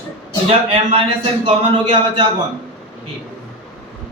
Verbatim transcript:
तो जब m minus n common हो गया बचा कौन?